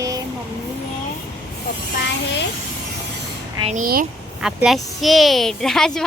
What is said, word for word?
mummy आहे, पप्पा आहे आणि आपला शेठ राज